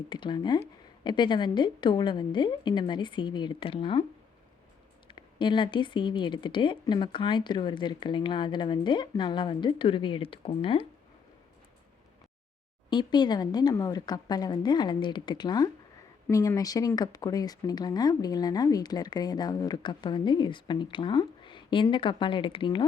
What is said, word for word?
எடுத்துக்கலாங்க. இப்போ இதை வந்து தோலை வந்து இந்த மாதிரி சீவி எடுத்துடலாம். எல்லாத்தையும் சீவி எடுத்துகிட்டு நம்ம காய் துருவுறது இருக்கு இல்லைங்களா, அதில் வந்து நல்லா வந்து துருவி எடுத்துக்கோங்க. இப்போ இதை வந்து நம்ம ஒரு கப்பில் வந்து அளந்து எடுத்துக்கலாம். நீங்கள் மெஷரிங் கப் கூட யூஸ் பண்ணிக்கலாங்க. அப்படி இல்லைன்னா வீட்டில் இருக்கிற ஏதாவது ஒரு கப்பை வந்து யூஸ் பண்ணிக்கலாம். எந்த கப்பால் எடுக்கிறீங்களோ